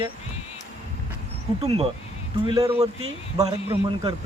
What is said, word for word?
कुटुंब टू व्हीलरवरती भारत भ्रमण करतं.